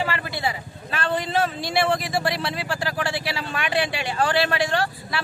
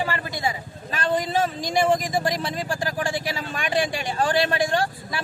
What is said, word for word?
ಮಾಡ್ಬಿಟ್ಟಿದ್ದಾರೆ. ನಾವು ಇನ್ನು ನಿನ್ನೆ ಹೋಗಿದ್ದು ಬರೀ ಮನವಿ ಪತ್ರ ಕೊಡೋದಕ್ಕೆ ನಮ್ಗೆ ಮಾಡ್ರಿ ಅಂತ ಹೇಳಿ ಅವ್ರು ಏನ್ ಮಾಡಿದ್ರು.